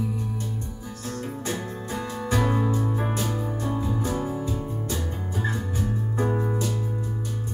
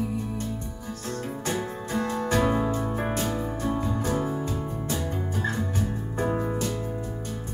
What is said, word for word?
(no speech)